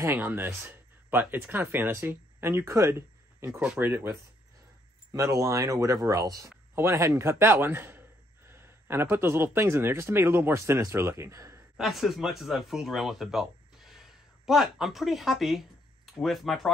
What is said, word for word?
hang on this, but it's kind of fantasy, and you could incorporate it with metal line or whatever else. I went ahead and cut that one, and I put those little things in there just to make it a little more sinister looking. That's as much as I've fooled around with the belt. But I'm pretty happy with my project.